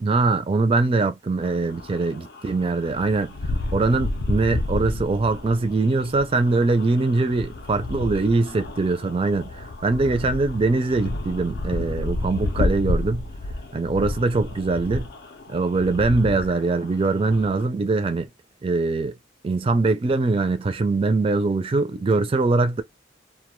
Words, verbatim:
Ha, onu ben de yaptım e, bir kere gittiğim yerde. Aynen. Oranın ne orası o halk nasıl giyiniyorsa sen de öyle giyinince bir farklı oluyor. İyi hissettiriyor sana. Aynen. Ben de geçen de Denizli'ye gittiydim. E, bu Pamukkale'yi gördüm. Hani orası da çok güzeldi. Ama böyle bembeyaz her yer. Bir görmen lazım. Bir de hani e, insan beklemiyor yani taşın bembeyaz oluşu. Görsel olarak da